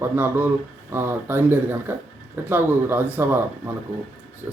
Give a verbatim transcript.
పద్నాలుగు రోజులు టైం లేదు కనుక ఎట్లాగూ రాజ్యసభ మనకు